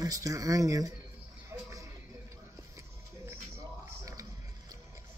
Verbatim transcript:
That's the onion.